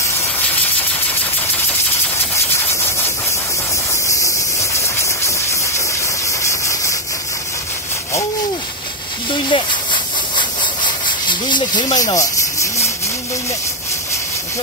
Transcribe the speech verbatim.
어우, 이 노인네. 이 노인네 제일 많이 나와. 이, 이 노인네.